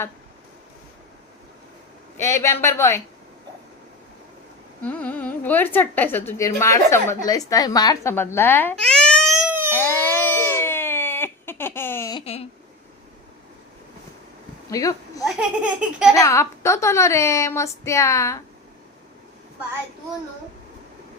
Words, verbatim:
ए बॅम्पर boy, वर चट्टायचा तुझे माड समजलायस काय? माड समजलाय. अरे आपतो तो रे मस्त्या.